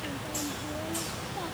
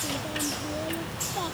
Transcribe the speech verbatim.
(no speech)